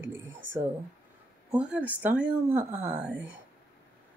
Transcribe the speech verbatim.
So, oh, I got a sty on my eye.